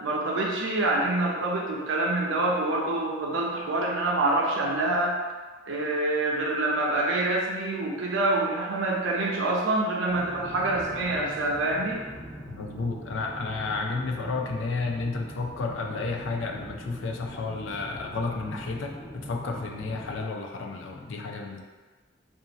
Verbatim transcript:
ما ارتبطش يعني إن ارتبط والكلام من دوت، وبرضه فضلت حوار إن أنا معرفش أهلها آه، غير لما أبقى جاي رسمي وكده، وإن إحنا ما نتكلمش أصلا غير لما تبقى الحاجة رسمية نفسها، فاهمني؟ مظبوط. انا انا عاجبني في ارائك ان هي ان انت بتفكر قبل اي حاجه، قبل ما تشوف هي صح ولا غلط من ناحيتك، بتفكر في ان هي حلال ولا حرام الاول. دي حاجه من